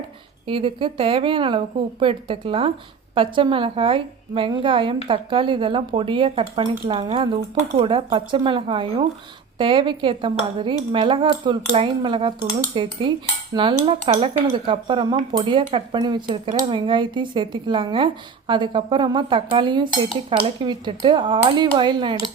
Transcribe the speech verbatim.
இதுக்கு தேவையான அளவுக்கு உப்பு எடுத்துக்கலாம். பச்சை மிளகாய், வெங்காயம், தக்காளி இதெல்லாம் பொடியாக கட் பண்ணிக்கலாங்க. அந்த உப்பு கூட பச்சை மிளகாயும் தேவைக்கு ஏற்ற மாதிரி மிளகாத்தூள், ப்ளைன் மிளகாத்தூளும் சேர்த்தி நல்லா கலக்கினதுக்கு அப்புறமா பொடியாக கட் பண்ணி வச்சுருக்கிற வெங்காயத்தையும் சேர்த்திக்கலாங்க. அதுக்கப்புறமா தக்காளியும் சேர்த்து கலக்கி விட்டுட்டு ஆலிவ் ஆயில் நான் எடுத்து